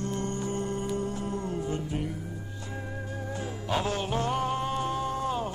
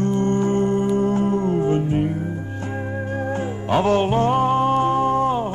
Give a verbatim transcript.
Souvenirs of a long